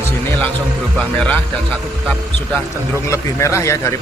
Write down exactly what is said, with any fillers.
Sini langsung berubah merah dan satu tetap sudah cenderung lebih merah ya dari